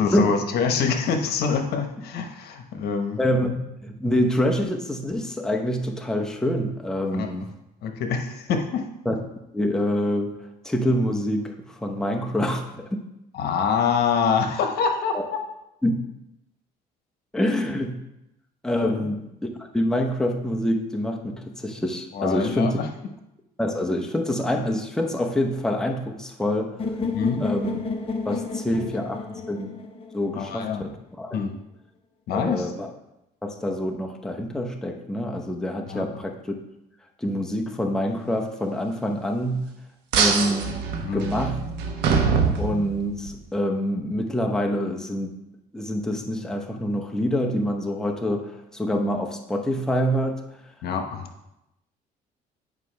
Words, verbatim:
sowas Trashiges. ähm. Ähm, nee, trashig ist es nicht, ist eigentlich total schön. Ähm, okay. Die äh, Titelmusik von Minecraft. Ah. ähm, ja, die Minecraft-Musik, die macht mir tatsächlich, also ich finde also ich finde es also ich finde es auf jeden Fall eindrucksvoll, mhm. ähm, was C vier achtzehn so geschafft ah, ja. hat. Mhm. Nice. Äh, was da so noch dahinter steckt, ne? Also der hat ja praktisch die Musik von Minecraft von Anfang an ähm, gemacht und ähm, mittlerweile sind, sind es nicht einfach nur noch Lieder, die man so heute sogar mal auf Spotify hört. Ja.